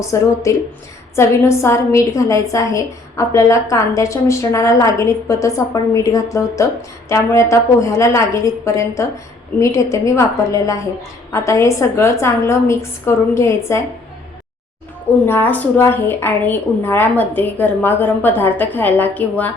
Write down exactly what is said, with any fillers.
ओलसर होतील। चवीनुसार मीठ घालायचं आहे। आपल्याला कांद्याच्या मिश्रणाला लागेल इतपतच आपण मीठ घातलं होतं, त्यामुळे आता पोह्याला लागेल इथपर्यंत मीठ येथे मी वापरलेलं आहे। आता हे सगळं चांगलं मिक्स करून घ्यायचं आहे। उन्हाळा सुरू आहे आणि उन्हाळ्यामध्ये गरमागरम पदार्थ खायला किंवा